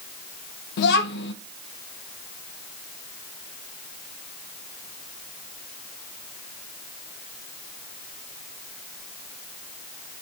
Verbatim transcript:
Yeah.